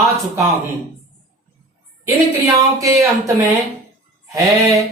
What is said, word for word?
आ चुका हूं। इन क्रियाओं के अंत में है